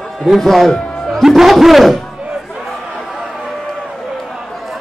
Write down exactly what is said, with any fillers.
In dem Fall die Pappe!